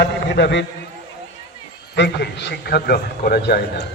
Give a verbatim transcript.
ভেদাভেদ দেখে শিক্ষা গ্রহণ করা যায় না।